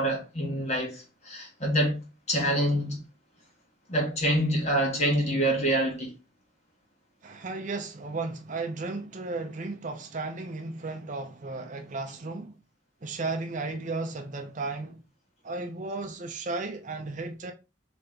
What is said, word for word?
in life uh, that challenge that change uh, changed your reality? Uh, yes, once I dreamt uh, dreamt of standing in front of uh, a classroom, sharing ideas. At that time, I was shy and hated